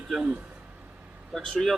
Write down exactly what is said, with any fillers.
тягнути. Так що я